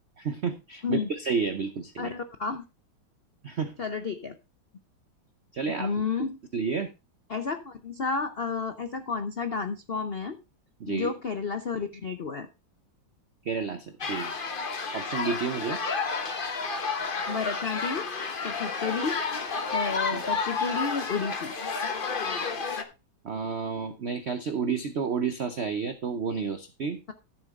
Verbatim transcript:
हम्म। बिल्कुल सही है, बिल्कुल सही है। अरे वाह। चलो ठीक है। चले आप हम्म। पूछ लिए। ऐसा कौन सा अ, ऐसा कौन सा डांस फॉर्म है जी। जो केरला से ओरिजिनेट हुआ है? केरला से जी। ऑप्शन दीजिए मुझे। भरतनाट्यम, कथकली, अ, कुचिपुड़ी, उड़ीसी। अ, मेरे ख्याल से ओडिसी तो उड़ीसा से आई है, तो वो नहीं हो सकती।